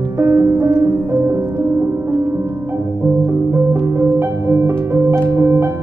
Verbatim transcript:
(no speech)